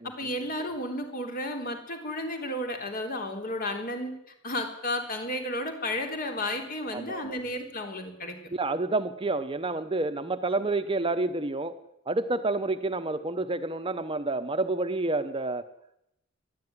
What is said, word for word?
அப்ப ம்ஹ்ம். எல்லாரும் ஒண்ணு கூடுற, மற்ற குழந்தைகளோட அதாவது அவங்களோட அண்ணன், அக்கா, தங்கைகளோட பழகுற வாய்ப்பே வந்து ஆமா, அந்த ஆமா. நேரத்துல அவங்களுக்கு கிடைக்கும். இல்ல அதுதான் முக்கியம். ஏன்னா வந்து நம்ம தலைமுறைக்கு எல்லாரையும் தெரியும். அடுத்த தலைமுறைக்கு நம்ம அத கொண்டு சேர்க்கணும்னா, நம்ம அந்த மரபு வழி அந்த